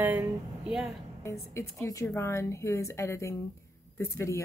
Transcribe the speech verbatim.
And yeah, it's Future Vaughn who is editing this video.